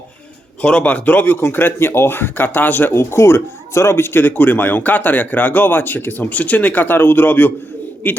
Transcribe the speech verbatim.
chorobach drobiu, konkretnie o katarze u kur. Co robić, kiedy kury mają katar, jak reagować, jakie są przyczyny kataru u drobiu i